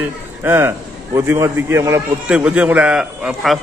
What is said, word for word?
হ্যাঁ প্রতিমার দিকে আমরা প্রত্যেক বছর আমরা ফার্স্ট